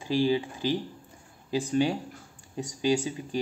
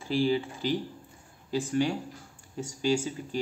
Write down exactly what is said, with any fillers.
three eight three इसमें specification